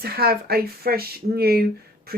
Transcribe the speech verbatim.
to have a fresh new